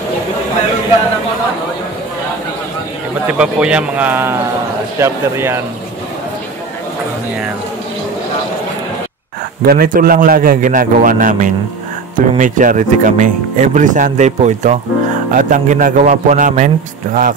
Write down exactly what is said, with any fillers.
Iba't iba po yan, mga chapter yan. Ayan. Ganito lang lagi ang ginagawa namin tuwing may charity kami. Every Sunday po ito. At ang ginagawa po namin,